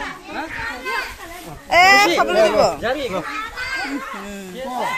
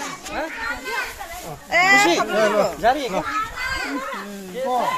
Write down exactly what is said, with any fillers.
哎，差不多。